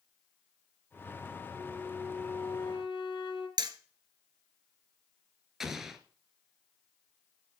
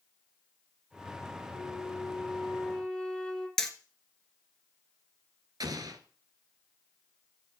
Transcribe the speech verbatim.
(no speech)